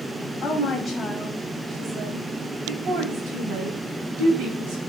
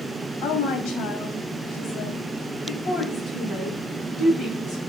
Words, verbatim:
"Oh, my child," she said, "before it's too late, do be